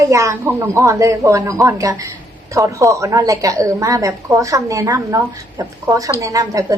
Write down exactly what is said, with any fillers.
ยางของน้องอ่อนเลยเพราะว่าน้องอ่อนก็ถอดคอเนาะแล้วก็เออมาแบบขอคำแนะนำเนาะแบบขอคำแนะนำจากเพิ่น